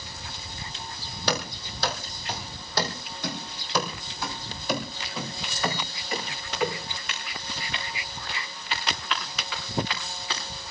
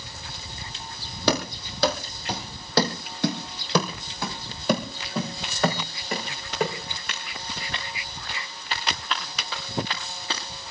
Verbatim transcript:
(no speech)